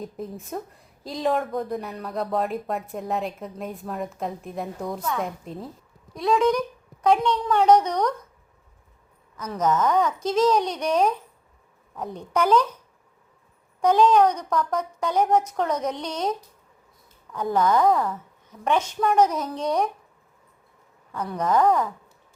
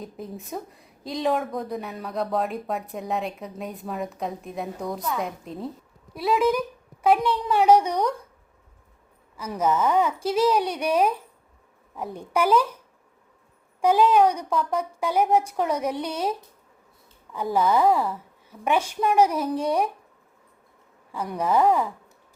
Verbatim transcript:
Clippings. ಇಲ್ಲಿ ನೋಡ್ಬೋದು ನನ್ನ ಮಗ ಬಾಡಿ ಪಾರ್ಟ್ಸ್ ಎಲ್ಲ ರೆಕಗ್ನೈಸ್ ಮಾಡೋದು ಕಲ್ತಿದ್ದಾನೆ, ತೋರಿಸ್ತಾ ಇರ್ತೀನಿ. ಇಲ್ಲಿ ನೋಡಿರಿ ಕಣ್ಣು ಹೆಂಗೆ ಮಾಡೋದು, ಹಂಗ. ಕಿವಿಯಲ್ಲಿದೆ ಅಲ್ಲಿ. ತಲೆ ತಲೆ ಯಾವುದು ಪಾಪ? ತಲೆ ಬಚ್ಕೊಳ್ಳೋದು ಎಲ್ಲಿ? ಅಲ್ಲ. ಬ್ರಷ್ ಮಾಡೋದು ಹೆಂಗೆ? ಹಂಗ.